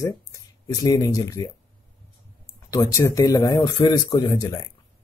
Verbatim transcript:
इसलिए नहीं जल रही है। तो अच्छे से तेल लगाएं और फिर इसको जो है जलाएं।